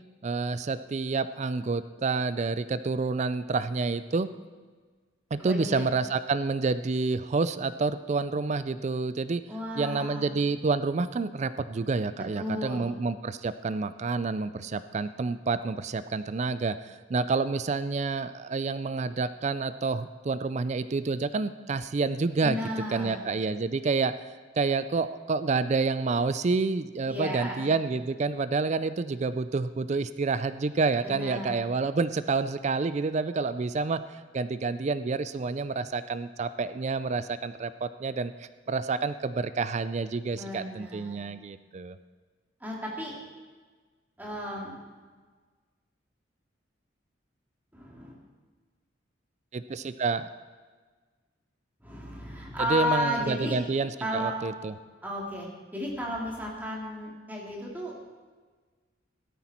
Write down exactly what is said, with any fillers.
eee, setiap anggota dari keturunan terahnya itu, itu Oh bisa iya. merasakan menjadi host atau tuan rumah gitu. Jadi yang namanya Wah. jadi tuan rumah kan repot juga ya, Kak, ya, kadang mem Betul. mempersiapkan makanan, mempersiapkan tempat, mempersiapkan tenaga. Nah kalau misalnya, eee, yang mengadakan atau tuan rumahnya itu-itu aja kan kasihan juga gitu kan ya, Kak, Benar. ya. Jadi kayak kayak kok kok nggak ada yang mau sih, eee, apa, Iya. gantian gitu kan, padahal kan itu juga butuh butuh istirahat juga ya kan ya, Kak, ya. Benar. Walaupun setahun sekali gitu, tapi kalau bisa mah ganti-gantian biar semuanya merasakan capeknya, merasakan repotnya, dan merasakan keberkahannya juga sih, Kak, Benar. tentunya gitu. Eee, tapi, mmm Itu sih, Kak. Jadi emang Eee, jadi ganti-gantian sih, Kak, kalau waktu itu. oke, jadi kalau misalkan kayak gitu tuh